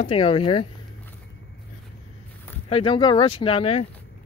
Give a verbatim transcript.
Nothing over here. Hey, don't go rushing down there.